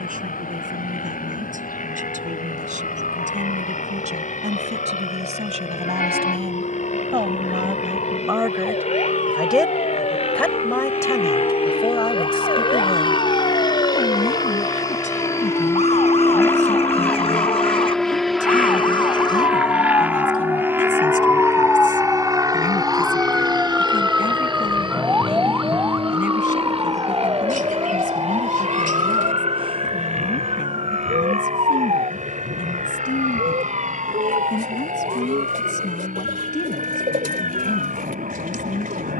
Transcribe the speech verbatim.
patient away from me that night, and she told me that she was a contaminated creature, unfit to be the associate of an honest man. Oh, Margaret, Margaret, if I did, I would cut my tongue out before I would speak a word. Oh, no, how terrible. I thought that terrible letter and asking me this instrument costs. But I'm a kissing girl. I come every color of the rainbow and every shade of the book of the night. This wonderful thing is that one hand, one's finger, and the steam of it. And once one could smell what dinner was ready in any place in town.